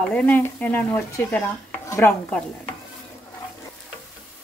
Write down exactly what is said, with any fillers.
ਵਾਲੇ ਨੇ ਇਹਨਾਂ ਨੂੰ ਅੱਛੀ ਤਰ੍ਹਾਂ ਬਰਾਊਨ ਕਰ ਲੈਣਾ।